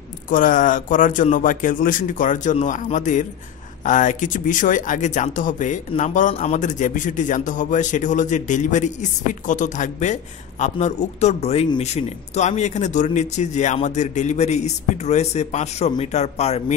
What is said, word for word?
করা করার জন্য বা ক্যালকুলেশনটি করার জন্য আমাদের কিছু বিষয় আগে জানতে হবে। নাম্বার ওয়ান, আমাদের যে বিষয়টি জানতে হবে সেটি হলো যে ডেলিভারি স্পিড কত থাকবে আপনার উক্ত ড্রয়িং মেশিনে। তো আমি এখানে ধরে নিচ্ছি যে আমাদের ডেলিভারি স্পিড রয়েছে পাঁচশো মিটার পার মিনিট।